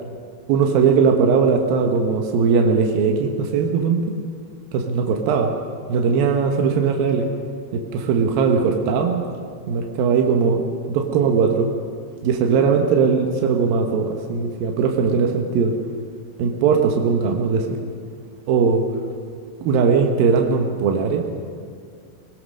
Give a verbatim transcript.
uno sabía que la parábola estaba como subida en el eje X, no sé, supongo. Entonces no cortaba, no tenía soluciones reales. Entonces lo dibujaba y cortaba, y marcaba ahí como dos coma cuatro. Y ese claramente era el cero coma dos. Así decía, profe, no tiene sentido. No importa, supongamos, decir. O una vez integrando en polares.